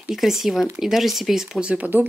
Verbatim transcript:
и красиво. И даже себе использую подобное.